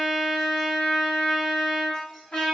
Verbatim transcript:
(no speech)